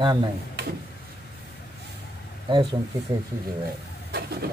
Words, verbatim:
Amén. Es un chiquecillo,